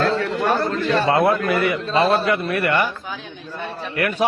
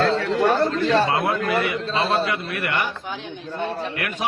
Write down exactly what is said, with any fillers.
బాగోదు మీదే బాగోదు కాదు మీదే ఏంటి